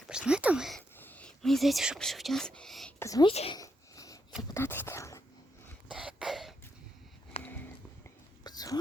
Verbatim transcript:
Пішли там. Мені здається, що пішов час позвонити і запитати там. Так.